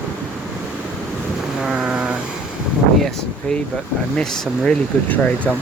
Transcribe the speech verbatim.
uh, on the S and P, but I missed some really good trades. I'm